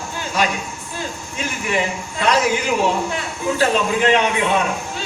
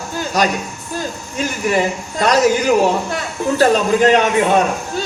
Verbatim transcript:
ಹಾಗೆ ಇಲ್ಲಿದ್ರೆ ಕಾಳಿಗೆ ಇಲ್ಲವೋ ಉಂಟಲ್ಲ ಮೃಗಯ ವಿಹಾರ